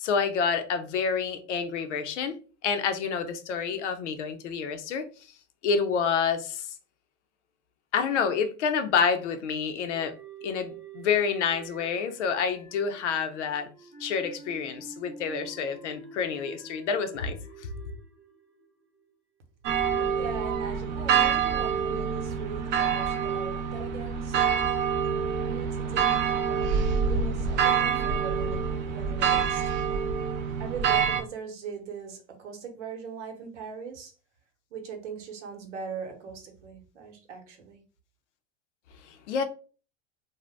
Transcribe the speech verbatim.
So I got a very angry version. And as you know, the story of me going to the Eurostore, it was, I don't know, it kind of vibed with me in a in a very nice way. So I do have that shared experience with Taylor Swift and Cornelia Street. That was nice. Yeah, I imagine. Oh, I really like Cornelia Street, and now she got out of that again, so I need to dig in that one. It was, I don't know if you ever released. I really like it because there's uh, this acoustic version live in Paris, which I think she sounds better acoustically, act- actually. Yeah,